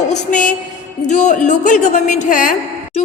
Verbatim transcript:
उसमें जो local government है